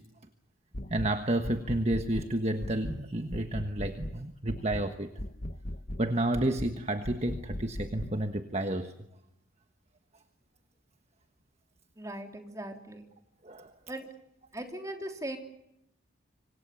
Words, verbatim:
and after fifteen days we used to get the return like reply of it, but nowadays it hardly take thirty seconds for a reply also. Right, exactly. But I think at the same